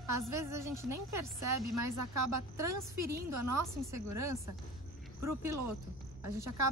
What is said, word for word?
às vezes a gente nem percebe, mas acaba transferindo a nossa insegurança para o piloto. A gente acaba